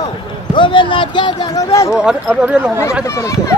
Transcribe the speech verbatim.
روبن لا تقاعد يا روبن. أبي أبي لهم بعد الثلاثين.